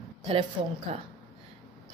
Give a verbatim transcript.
telefoonka